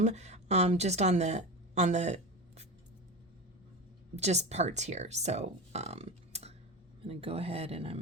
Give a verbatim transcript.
um, just on the, on the, just parts here. So um, I'm going to go ahead and I'm